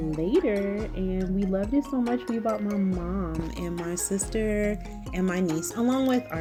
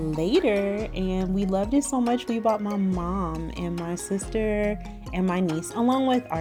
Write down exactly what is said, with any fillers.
later, and we loved it so much we bought my mom and my sister and my niece along with our